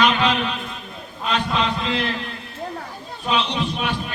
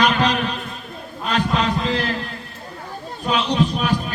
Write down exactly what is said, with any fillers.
यहाँ पर आसपास में उप स्वास्थ्य